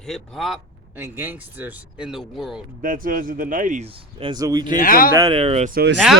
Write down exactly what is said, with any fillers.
hip hop and gangsters in the world. That's us in the nineties, and so we came now, from that era. So it's now